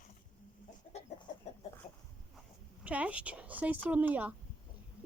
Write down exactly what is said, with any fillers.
Cześć, z tej strony ja.